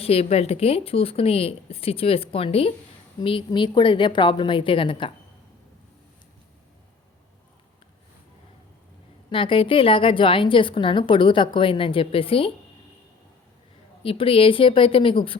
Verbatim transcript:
Shape బెల్ట్కి చూసుకుని stitch వేసుకోండి, మీ మీకు కూడా ఇదే ప్రాబ్లం అయితే కనుక. నాకైతే ఇలాగా జాయిన్ చేసుకున్నాను పొడుగు తక్కువైందని చెప్పేసి. ఇప్పుడు ఏ షేప్ అయితే మీకు ఉక్స్